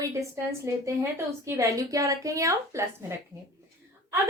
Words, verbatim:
Distance लेते हैं तो उसकी वैल्यू क्या रखेंगे, हम प्लस में रखेंगे। अब